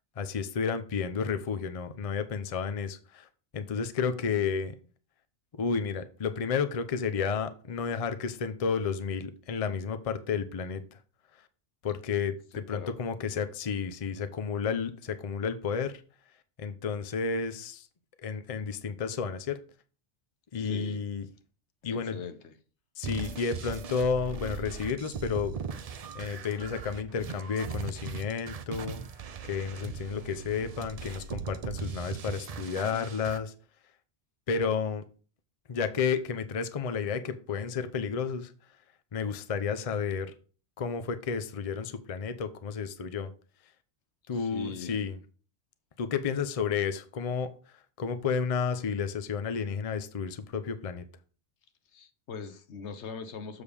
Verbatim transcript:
así estuvieran pidiendo refugio, no, no había pensado en eso. Entonces creo que, uy, mira, lo primero creo que sería no dejar que estén todos los mil en la misma parte del planeta, porque de Sí, pronto claro. como que se, ac- si, si se acumula el, se acumula el poder, entonces en, en distintas zonas, ¿cierto? Sí, Y, y bueno, excelente. sí, y de pronto, bueno, recibirlos, pero eh, pedirles a cambio intercambio de conocimiento, que nos enseñen lo que sepan, que nos compartan sus naves para estudiarlas, pero ya que, que me traes como la idea de que pueden ser peligrosos, me gustaría saber cómo fue que destruyeron su planeta o cómo se destruyó. Tú, Sí. sí, ¿tú qué piensas sobre eso? ¿Cómo, cómo puede una civilización alienígena destruir su propio planeta? Pues no solamente somos